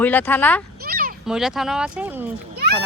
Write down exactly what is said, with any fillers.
মহিলা থানা, মহিলা থানাও আছে।